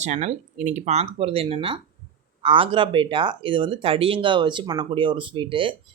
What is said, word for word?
Channel. இன்றைக்கி பார்க்க போகிறது என்னென்னா ஆக்ரா பேட்டா. இது வந்து தடியங்காய் வச்சு பண்ணக்கூடிய ஒரு ஸ்வீட்டு.